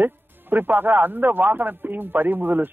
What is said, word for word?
குறிப்பாக அந்த வாகனத்தையும் பறிமுதல்